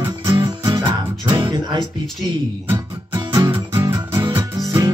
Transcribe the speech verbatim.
I'm drinking iced peach tea.